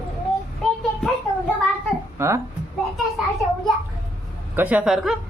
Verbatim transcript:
हा कशासारखं